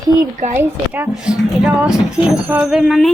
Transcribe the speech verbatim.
অস্থির গাইস, এটা এটা অস্থির হবে মানে